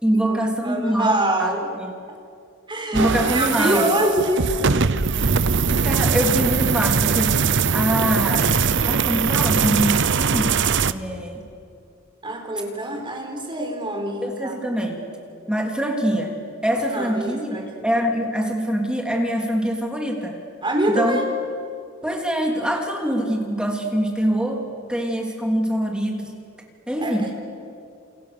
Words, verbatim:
Invocação do mal. Invocação do mal. Cara, eu tive muito fácil. Ah, como fala? É... Ah, coleção? Ah, eu não sei o nome. Eu esqueci também. Mas franquia. Essa franquia, é a, essa franquia é a minha franquia favorita. A minha então, também. Pois é, então, acho que todo mundo que gosta de filmes de terror tem esse como um dos favoritos. Enfim. É.